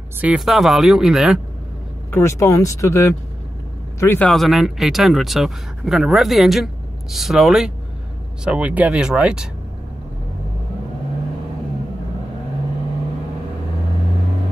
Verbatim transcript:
See if that value in there corresponds to the three thousand eight hundred. So I'm going to rev the engine slowly so we get this right.